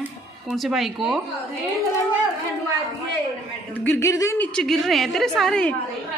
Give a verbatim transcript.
कौन से भाई को? गिर गिर नीचे गिर रहे हैं तेरे सारे।